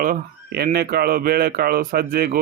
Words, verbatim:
ಎಣ್ಣೆಕಾಳು, ಬೇಳೆಕಾಳು, ಸಜ್ಜೆ,